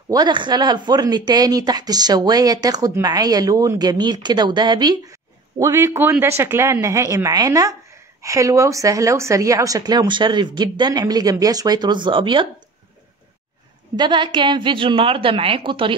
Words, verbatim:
وادخلها الفرن تاني تحت الشواية تاخد معايا لون جميل كده وذهبي. وبيكون ده شكلها النهائي معانا. حلوة وسهلة وسريعة وشكلها مشرف جدا. اعملي جنبيها شوية رز ابيض. ده بقى كان فيديو النهاردة معاكم، طريقة